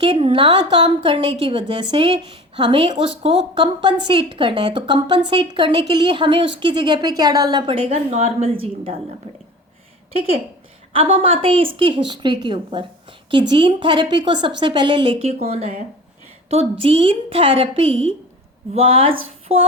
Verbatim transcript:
कि ना काम करने की वजह से हमें उसको कंपनसेट करना है। तो कंपनसेट करने के लिए हमें उसकी जगह पे क्या डालना पड़ेगा, नॉर्मल जीन डालना पड़ेगा। ठीक है, अब हम आते हैं इसकी हिस्ट्री के ऊपर कि जीन थेरेपी को सबसे पहले लेके कौन आया। तो जीन थेरेपी वाज फॉर